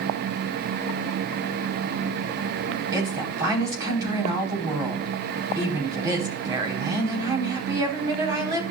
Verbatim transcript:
It's the finest country in all the world. Even if it is fairyland, and I'm happy every minute I live